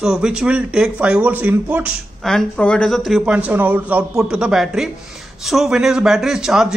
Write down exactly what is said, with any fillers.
So which will take five volts inputs and provide as a three point seven volts output to the battery. So when the battery is charging,